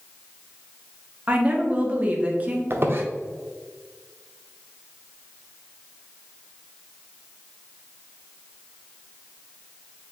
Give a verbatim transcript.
I never will believe that King...